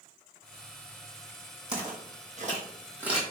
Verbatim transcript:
(no speech)